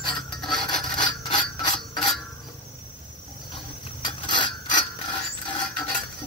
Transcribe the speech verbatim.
(no speech)